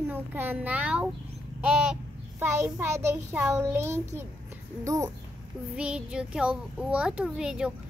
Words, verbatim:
no canal. É, vai, vai deixar o link do vídeo, que é o, o outro vídeo